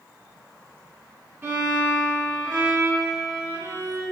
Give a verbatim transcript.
(no speech)